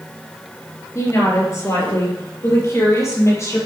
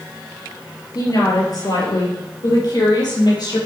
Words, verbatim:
He nodded slightly, with a curious mixture